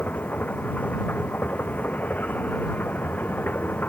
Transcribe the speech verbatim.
(no speech)